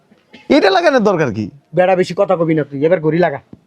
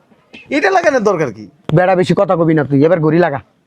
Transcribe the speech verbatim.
এটা লাগানোর দরকার কি? বেড়া বেশি কথা কবি না তুই, এবার ঘড়ি লাগা।